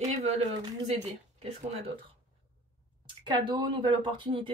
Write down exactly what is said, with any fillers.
et veulent vous aider. Qu'est-ce qu'on a d'autre? Cadeau, nouvelle opportunité